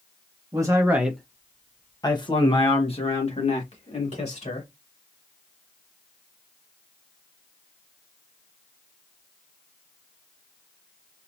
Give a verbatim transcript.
Was I right? I flung my arms around her neck and kissed her.